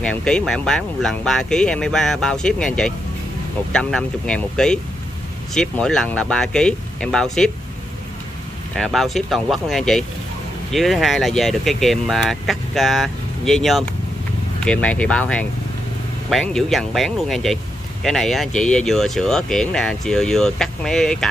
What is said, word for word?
ngàn một ký mà em bán một lần ba ký em mới bao ship nha anh chị. một trăm năm mươi ngàn một ký. Ship mỗi lần là ba ký, em bao ship. À, bao ship toàn quốc nha anh chị. Với thứ hai là về được cái kìm mà cắt uh, dây nhôm. Kìm này thì bao hàng bán giữ dần bán luôn nha anh chị. Cái này á, anh chị vừa sửa kiển nè, vừa vừa cắt mấy